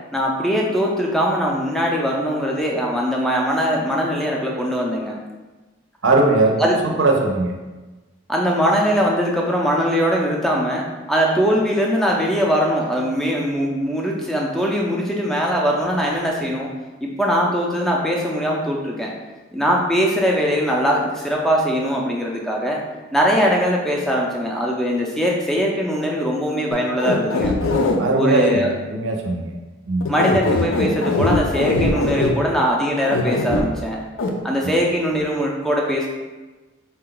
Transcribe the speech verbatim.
நான் அப்படியே தோத்துருக்காம நான் முன்னாடி வரணுங்கிறது அந்த ம மன மனநிலைய எனக்குள்ள கொண்டு வந்தேங்க. அருமை, அது சூப்பரா சொன்னீங்க. அந்த மனநிலை வந்ததுக்கப்புறம் மனநிலையோட நிறுத்தாம, அந்த தோல்வியிலேருந்து நான் வெளிய வரணும். அத மே மு முறிச்சு அந்த தோல்விய முறிச்சுட்டு மேல வரணும்னா நான் என்னென்ன செய்யணும்? இப்ப நான் தோத்தது நான் பேச முடியாம தோற்றுருக்கேன். நான் பேசுற வேலைய நல்லா சிறப்பா செய்யணும் அப்படிங்கிறதுக்காக, நெறைய இடங்கள்ல பேச ஆரம்பிச்சேங்க. அதுக்கு இந்த செய செயற்கை நுண்ணறிவு ரொம்பவுமே பயனுள்ளதா இருந்ததுங்க. ஒரு அருமையா சொன்னீங்க. ம். மனிதன்ட்ட போய் பேசுறது போல, அந்த செயற்கை நுண்ணறிவு கூட நான் அதிக நேரம் பேச ஆரம்பிச்சேன். அந்த செயற்கை நுண்ணறிவு கூட பேச